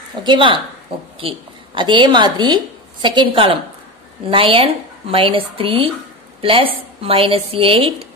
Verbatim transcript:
ஓகேவா? ஓகே. அதே மாதிரி second column nine minus three plus minus eight